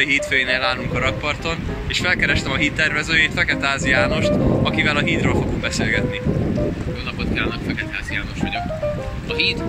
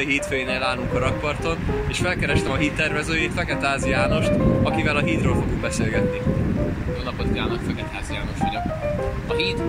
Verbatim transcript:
Hídfőnél állunk a rakparton, és felkerestem a híd tervezőjét, Feketeházy Jánost, akivel a hídról fogunk beszélgetni. Jó napot kívánok, Feketeházy János vagyok. A híd